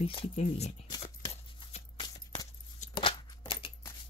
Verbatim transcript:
Dice que viene.